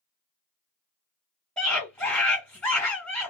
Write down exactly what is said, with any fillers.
(no speech)